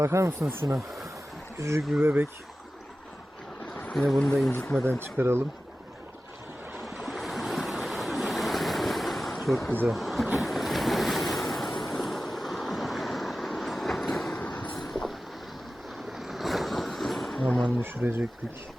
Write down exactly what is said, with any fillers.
Bakar mısınız şuna? Küçücük bir bebek. Yine bunu da incitmeden çıkaralım. Çok güzel. Aman düşürecektik.